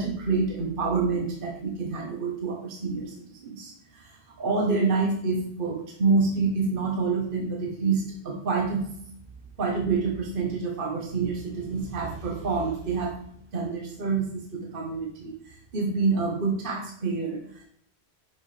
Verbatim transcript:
and great empowerment that we can hand over to our senior citizens. All their life they've worked, mostly, if not all of them, but at least a quite a quite a greater percentage of our senior citizens have performed. They have done their services to the community. They've been a good taxpayer.